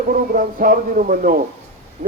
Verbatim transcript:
ਗੁਰੂ ਗ੍ਰੰਥ ਸਾਹਿਬ ਜੀ ਨੂੰ ਮੰਨੋ।